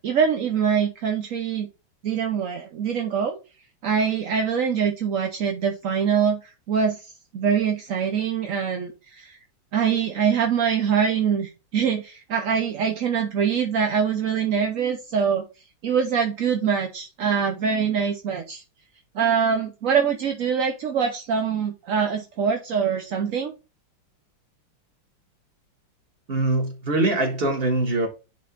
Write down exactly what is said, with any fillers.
Even if my country didn't wa- didn't go, I I really enjoyed to watch it. The final was very exciting, and I I have my heart in I I I cannot breathe. I, I was really nervous, so it was a good match, a very nice match. Um, what about you? Do you like to watch some uh, sports or something? Mm, really, I don't enjoy.